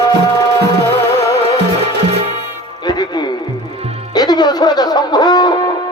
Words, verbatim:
এদিকে এদিকে শম্ভু